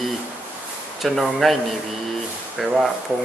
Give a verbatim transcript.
ကျွန်တော်ငိုက်နေပြီဘယ်ว่า